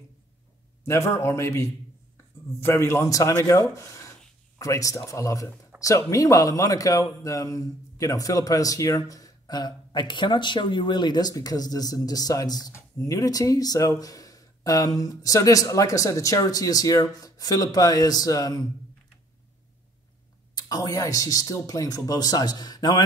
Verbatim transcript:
never, or maybe very long time ago. Great stuff. I loved it. So meanwhile, in Monaco, um, you know, Philippa is here. Uh, I cannot show you really this because this decides nudity. So, um, so this, like I said, the charity is here. Philippa is, um, oh yeah, she's still playing for both sides. Now,